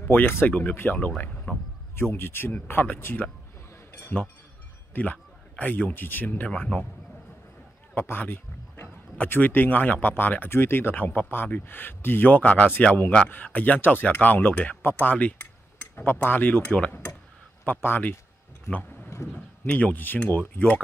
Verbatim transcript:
ပေါ်ရက်စိတ်လိုမျိုးဖြစ်အောင်လုပ်လိုက်နော်ယုံကြည်ခြင်းထွက်လိုက်ကြီးလိုက်နော်ဒီလားအဲ့ယုံကြည်ခြင်းတဲ့မှာနော်ပပလေးအကျွေးသိန်းငါးရာပပလေးအကျွေးသိန်းတစ်ထောင်ပပလေးဒီယောဂါကဆရာဝန်ကအရန်ကြောက်ဆရာကောင်းအောင်လုပ်တယ်ပပလေးပပလေးလို့ပြောလိုက်ပပလေးနော်你用几千个药。